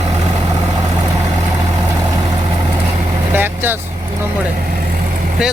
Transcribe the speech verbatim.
এটা এক চাষ দু নম্বরে।